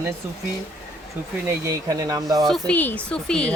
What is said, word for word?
মানে সুফি সুফি নেই যে এখানে নাম দেওয়া আছে সুফি সুফি